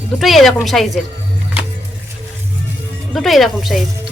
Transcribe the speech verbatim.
দুটোই এরকম সাইজের, দুটোই এরকম সাইজ।